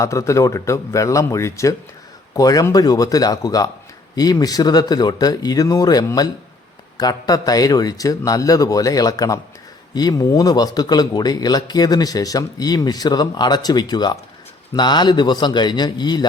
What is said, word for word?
പാത്രത്തിലോട്ടിട്ട് വെള്ളം ഒഴിച്ച് കുഴമ്പ് രൂപത്തിലാക്കുക. ഈ മിശ്രിതത്തിലോട്ട് ഇരുന്നൂറ് എം എൽ കട്ട തൈരൊഴിച്ച് നല്ലതുപോലെ ഇളക്കണം. ഈ മൂന്ന് വസ്തുക്കളും കൂടി ഇളക്കിയതിനു ശേഷം ഈ മിശ്രിതം അടച്ചു വയ്ക്കുക. നാല് ദിവസം കഴിഞ്ഞ് ഈ